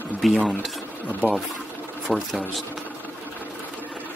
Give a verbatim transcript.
beyond, above four thousand.